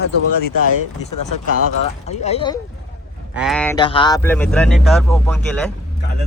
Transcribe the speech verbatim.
तो बघा तिथं आहे दिसत असं काळा काळा आई आई आई. अँड हा आपल्या मित्रांनी टर्फ ओपन केलंय.